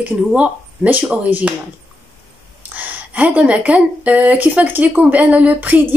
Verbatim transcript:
لكن هو ماشي اوريجينال. هذا ما كان. كيف ما قلت لكم بان لو بري